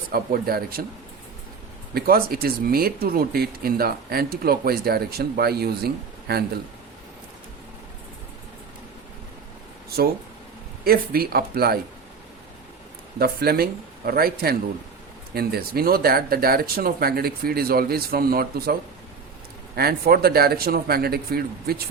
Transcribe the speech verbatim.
upward direction, because it is made to rotate in the anti-clockwise direction by using handle. So if we apply the Fleming right hand rule in this, we know that the direction of magnetic field is always from north to south, and for the direction of magnetic field which